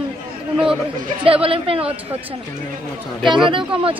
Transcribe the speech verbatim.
কোনো ডেভেলপমেন্ট হচ্ছে না, কেন এরকম হচ্ছে?